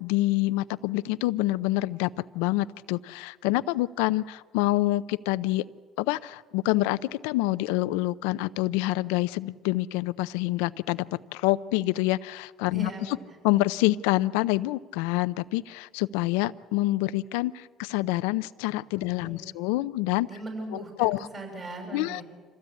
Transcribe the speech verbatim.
di mata publiknya tuh bener-bener dapet banget gitu. Kenapa bukan mau kita di apa, bukan berarti kita mau dieluk-elukan atau dihargai sedemikian rupa sehingga kita dapat tropi gitu ya, karena Iya, membersihkan pantai, bukan. Tapi supaya memberikan kesadaran secara tidak langsung dan berarti menumbuhkan contoh. kesadaran Nah, gitu.